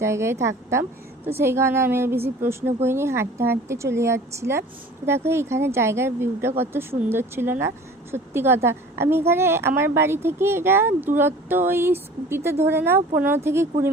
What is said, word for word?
জায়গায় থাকতাম, তো সেই কারণে আমি আর বেশি প্রশ্ন করিনি, হাঁটতে হাঁটতে চলে যাচ্ছিলাম। তো দেখো এখানে জায়গার ভিউটা কত সুন্দর ছিল না, সত্যি কথা। আমি এখানে আমার বাড়ি থেকে এটা দূরত্ব ওই স্কুটিতে ধরে নাও পনেরো থেকে কুড়ি